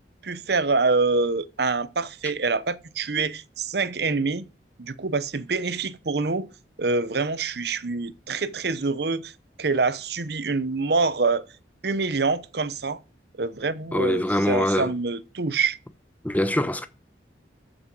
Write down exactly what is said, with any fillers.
pu faire euh, un parfait, elle n'a pas pu tuer cinq ennemis. Du coup, bah, c'est bénéfique pour nous. Euh, vraiment, je suis, je suis très, très heureux qu'elle a subi une mort euh, humiliante comme ça. Euh, vraiment, Oui, euh, ça, vraiment, ça euh, me touche. bien sûr, parce que